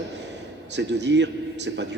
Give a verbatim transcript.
C'est de dire, c'est pas Dieu.